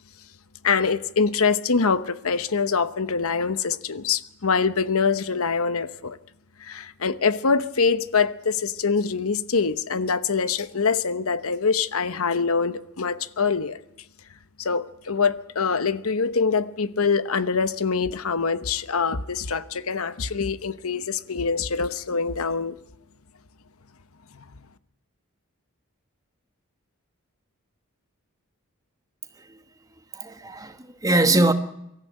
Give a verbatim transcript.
And it's interesting how professionals often rely on systems, while beginners rely on effort. And effort fades, but the systems really stays. And that's a lesson, lesson that I wish I had learned much earlier. So, what, uh, like, do you think that people underestimate how much uh, this structure can actually increase the speed instead of slowing down? Yeah, so